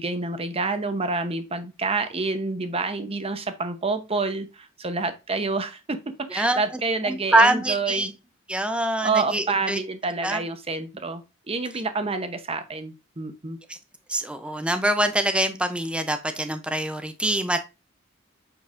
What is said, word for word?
Bigay ng regalo, maraming pagkain, 'di ba, hindi lang siya pang-couple. So, lahat kayo Yan, lahat kayo buong family. nag-e-enjoy. Yan, Oo, nag-e-enjoy family din talaga sila. yung sentro. Yun yung pinakamahalaga sa'kin, mm. Yes, oo. Number one talaga yung pamilya, dapat yan ang priority mat